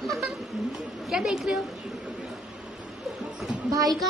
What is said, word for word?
क्या देख रहे हो? भाई का